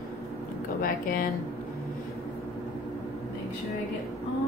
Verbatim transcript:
Go back in. Make sure I get all